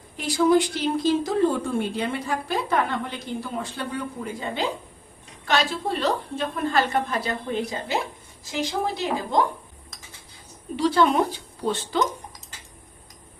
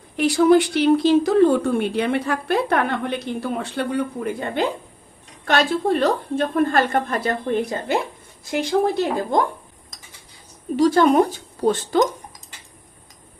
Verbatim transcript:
এই সময় স্টিম কিন্তু লো টু মিডিয়ামে থাকবে, তা না হলে কিন্তু মশলাগুলো পুড়ে যাবে। কাজুগুলো যখন হালকা ভাজা হয়ে যাবে সেই সময় দিয়ে দেব দু চামচ পোস্ত,